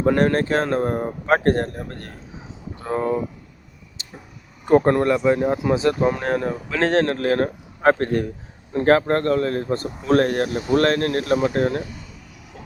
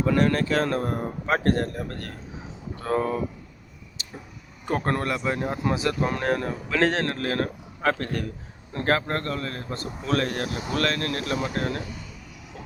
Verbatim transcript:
બનાવી નાખ્યા અને પાકી જાય એટલે પછી તો ટોકન ઓલા ભાઈને હાથમાં છે તો અમને એને બની જાય ને એટલે એને આપી દેવી, કારણ કે આપણે અગાઉ લઈ લઈએ પાછું ભૂલાઈ જાય એટલે ભૂલાય નહીં એટલા માટે એને